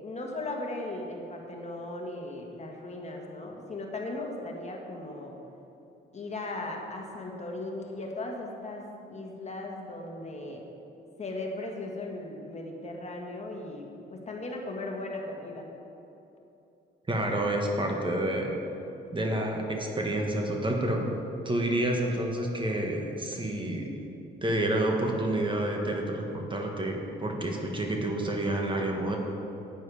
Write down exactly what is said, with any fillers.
No solo a ver el el Partenón y las ruinas, ¿no? Sino también me gustaría como ir a a Santorini y a todas estas islas donde se ve precioso el Mediterráneo y, pues, también a comer buena comida. Claro, es parte de, de la experiencia total, pero tú dirías entonces que si te dieran la oportunidad de teletransportarte, porque escuché que te gustaría el área moderna,